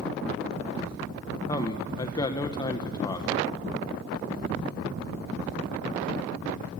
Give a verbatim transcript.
Come, I've got no time to talk.